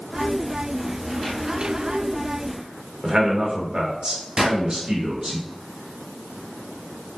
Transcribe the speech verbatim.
I've had enough of bats and mosquitoes.